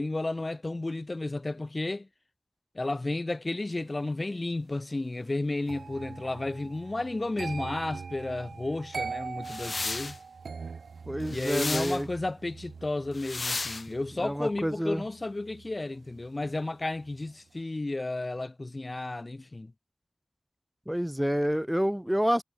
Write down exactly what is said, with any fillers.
língua ela não é tão bonita mesmo, até porque ela vem daquele jeito, ela não vem limpa assim, é vermelhinha por dentro, ela vai vir uma língua mesmo, áspera, roxa, né, muitas das vezes. Pois e aí é, não é uma coisa apetitosa mesmo, assim. Eu só é comi coisa... porque eu não sabia o que que era, entendeu? Mas é uma carne que desfia, ela é cozinhada, enfim. Pois é, eu, eu